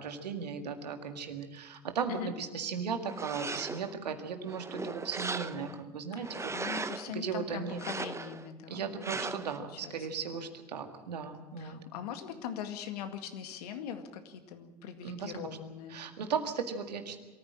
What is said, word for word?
рождения и дата кончины. А там вот Мгм. написано семья такая-то, семья такая-то. Я думаю, что это вот семейная, как бы, знаете, вот, Ну, то есть они где там вот прям они. поколениями, да, Я думаю, что да, скорее получается, всего, живут. что так, да, вот. А может быть, там даже еще необычные семьи, вот какие-то М, возможно. привилегированные? Но там, кстати, вот я